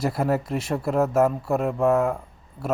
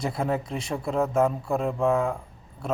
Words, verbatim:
যেখানে কৃষকেরা দান করে বা